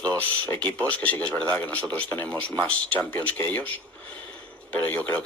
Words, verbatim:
dos equipos, que sí que es verdad que nosotros tenemos más Champions que ellos, pero yo creo